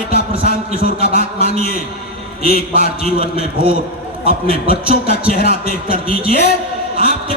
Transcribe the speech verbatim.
नेता प्रशांत किशोर का बात मानिए, एक बार जीवन में वोट अपने बच्चों का चेहरा देखकर दीजिए। आपके